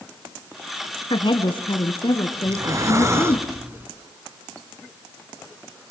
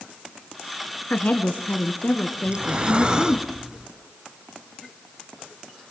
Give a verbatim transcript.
The head was cut in several places in the trunk.